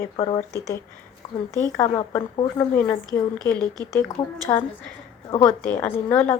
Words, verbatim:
पेपरवरती ते कोणतेही काम आपण पूर्ण मेहनत घेऊन केले की ते खूप छान होते आणि न लाग